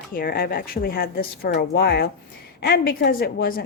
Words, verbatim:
here. I've actually had this for a while, and because it wasn't